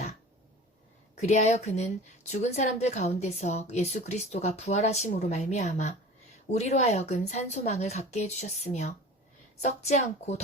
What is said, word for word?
그리하여 그는 죽은 사람들 가운데서 예수 그리스도가 부활하심으로 말미암아 우리로 하여금 산 소망을 갖게 해주셨으며 썩지 않고